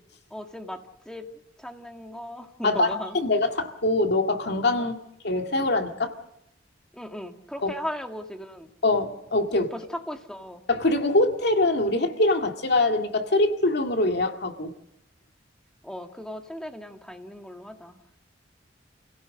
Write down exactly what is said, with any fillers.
어, 지금 맛집 찾는 거, 아, 너가. 맛집 내가 찾고 너가 관광 계획 세우라니까? 응, 응. 그렇게 어, 하려고 지금 어, 오케이, 벌써 오케이. 찾고 있어. 야, 그리고 호텔은 우리 해피랑 같이 가야 되니까 트리플룸으로 예약하고. 어, 그거 침대 그냥 다 있는 걸로 하자.